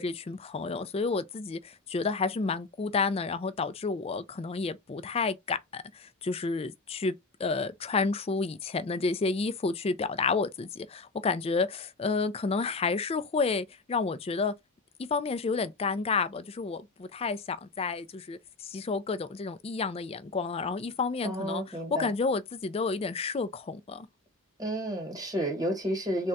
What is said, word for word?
这群朋友，所以我自己觉得还是蛮孤单的，然后导致我可能也不太敢，就是去呃穿出以前的这些衣服去表达我自己。我感觉呃可能还是会让我觉得。一方面是有点尴尬吧，就是我不太想再就是吸收各种这种异样的眼光了，然后一方面可能哦，明白。我感觉我自己都有一点社恐了。嗯，是，尤其是